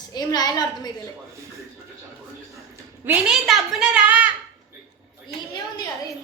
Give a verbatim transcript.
ఏం రాయాలో అర్థమైతలే. వినీత్ అబ్బునరా ఏముంది కదా